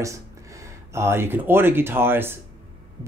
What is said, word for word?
Uh, you can order guitars